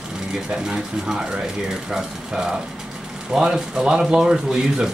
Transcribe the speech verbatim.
I'm gonna get that nice and hot right here across the top. A lot of a lot of blowers will use a